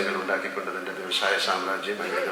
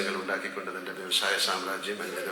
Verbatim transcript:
ഉണ്ടാക്കിക്കൊണ്ടതിൻ്റെ വ്യവസായ സാമ്രാജ്യം